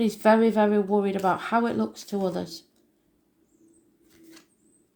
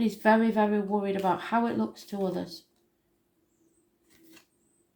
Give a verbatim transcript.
He's very, very worried about how it looks to others.